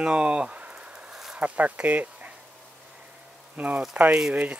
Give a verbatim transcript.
の畑のタイベジ